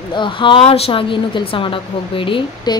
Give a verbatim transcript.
Harsh ಆಗಿ ಏನು ಕೆಲಸ ಮಾಡೋಕ್ಕೆ ಹೋಗಬೇಡಿ.